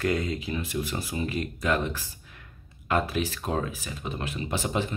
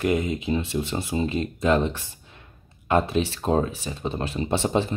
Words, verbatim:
Q R aqui no seu Samsung Galaxy A três Core, certo? Vou estar mostrando passo a passo